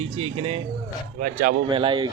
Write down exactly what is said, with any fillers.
এখানে এবার যাবো মেলায়।